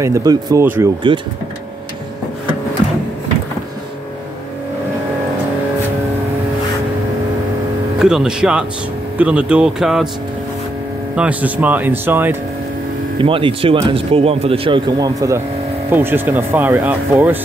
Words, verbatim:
And the boot floor's real good. Good on the shuts, good on the door cards, nice and smart inside. You might need two hands pull, one for the choke and one for the pull's just going to fire it up for us.